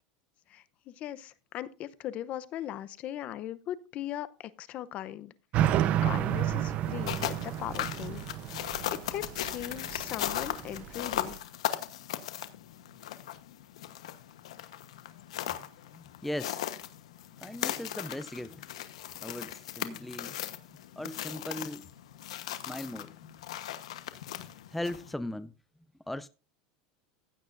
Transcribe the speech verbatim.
Yes, and if today was my last day, I would be a extra kind. Kindness is free but the powerful. It can change someone every day. Yes, kindness is the best gift. I would simply or simple smile more, help someone, or